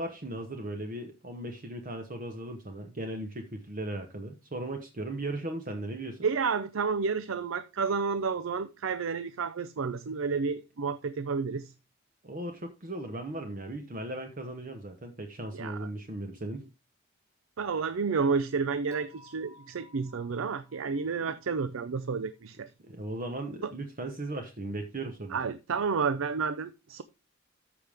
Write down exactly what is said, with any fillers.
Var şimdi hazır böyle bir on beş yirmi tane soru hazırladım sana. Genel ülke kültürleri alakalı. Sormak istiyorum. Bir yarışalım seninle, ne diyorsun? İyi abi, tamam, yarışalım. Bak, kazanan da o zaman kaybedene bir kahve ısmarlasın. Öyle bir muhabbet yapabiliriz. Olur, çok güzel olur. Ben varım ya. Büyük ihtimalle ben kazanacağım zaten. Pek şansın Ya olduğunu düşünmüyorum senin. vallahi bilmiyorum o işleri. Ben genel kültürü yüksek bir insanımdır ama yani yine de bakacağız bakalım nasıl olacak bir işler. E, o zaman lütfen siz başlayın. Bekliyorum sorunuzu. Abi tamam abi, ben madem